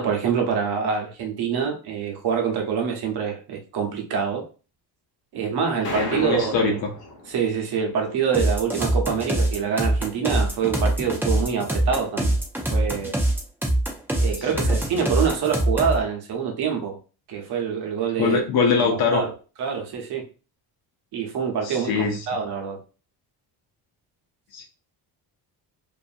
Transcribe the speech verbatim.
Por ejemplo, para Argentina, eh, jugar contra Colombia siempre es, es complicado. Es más, el partido... histórico. Sí, sí, sí, el partido de la última Copa América que la gana Argentina fue un partido que estuvo muy apretado también. Fue, eh, creo que se define por una sola jugada en el segundo tiempo, que fue el, el gol de... Gol de, gol de Lautaro. Claro, sí, sí. Y fue un partido muy sí, complicado, sí. La verdad.